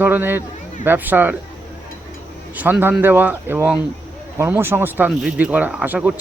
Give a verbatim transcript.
ধরনের ব্যবসার সন্ধান দেওয়া এবং কর্মসংস্থান বৃদ্ধি করা আশা করছি।